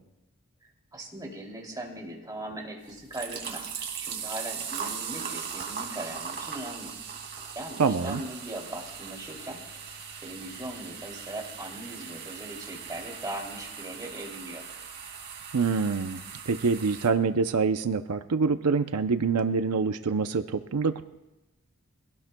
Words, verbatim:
Aslında geleneksel medya tamamen etkisini kaybetmez. Çünkü hala güvenilmek ve derinlik arayanlar için önemli. Yani sosyal Tamam. medya baskınlaşırken televizyon ve gazeteler analiz ve özel içeriklerle daha niş bir role evriliyor. Hmm. Peki dijital medya sayesinde farklı grupların kendi gündemlerini oluşturması toplumda